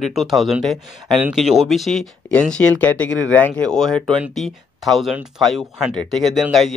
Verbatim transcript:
Two thousand है and इनकी जो ओबीसी एनसीएल कैटेगरी रैंक है वो है ट्वेंटी थाउजेंड फाइव हंड्रेड। ठीक है, देन गाइज